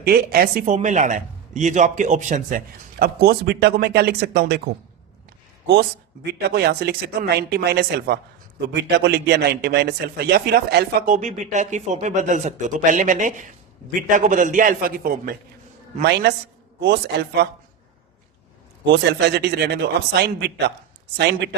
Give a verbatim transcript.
के ऐसी फॉर्म में लाना है, ये जो आपके ऑप्शंस है। अब कोस बीटा को मैं क्या लिख सकता हूं, देखो कोस बीटा को यहां से लिख सकता हूं नाइनटी माइनस अल्फा, तो बीटा को लिख दिया नाइनटी माइनस अल्फा, या फिर आप अल्फा को भी बीटा की फॉर्म में बदल सकते हो। तो पहले मैंने बीटा को बदल दिया अल्फा की फॉर्म में, minus cos alpha, cos alpha as it is रहने दो। अब साइन बीटा, साइन बीटा